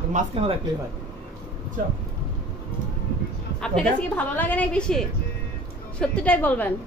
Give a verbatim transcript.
মাঝখানে রাখলেই হয়। আচ্ছা আপনার কাছে কি ভালো লাগে না বেশি? সত্যিটাই বলবেন।